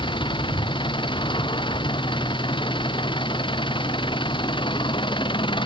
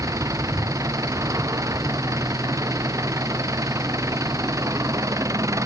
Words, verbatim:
(no speech)